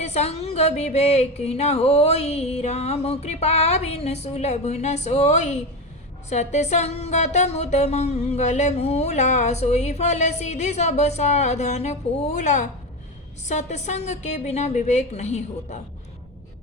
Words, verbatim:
संग विवेक न होई, राम कृपा बिन सुलभ न सोई। सत्संगत मुत मंगल मूला, सोई फल सिद्धि सब साधन फूला। सत्संग के बिना विवेक नहीं होता।